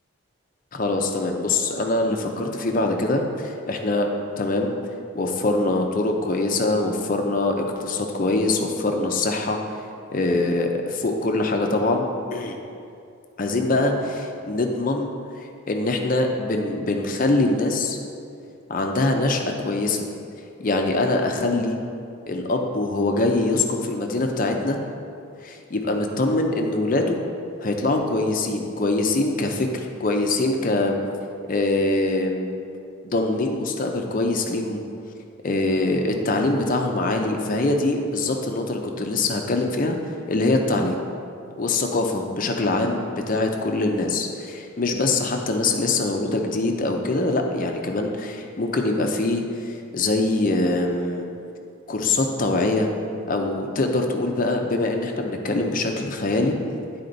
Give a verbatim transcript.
خلاص تمام. بص انا اللي فكرت فيه بعد كده، احنا تمام وفرنا طرق كويسة، وفرنا اقتصاد كويس، وفرنا الصحة، آه، فوق كل حاجة طبعا. عايزين بقى نضمن ان احنا بن بنخلي الناس عندها نشأة كويسة. يعني انا اخلي الاب وهو جاي يسكن في المدينة بتاعتنا يبقى مطمن ان ولاده هيطلعوا كويسين، كويسين كفكر، كويسين ك آه، ضامنين مستقبل كويس ليهم، آه، التعليم بتاعهم عالي. فهي دي بالظبط النقطة اللي كنت لسه هتكلم فيها، اللي هي التعليم والثقافة بشكل عام بتاعت كل الناس، مش بس حتى الناس اللي لسه مولودة جديد أو كده، لأ يعني كمان ممكن يبقى فيه زي آم، كورسات توعية، أو تقدر تقول بقى بما إن إحنا بنتكلم بشكل خيالي،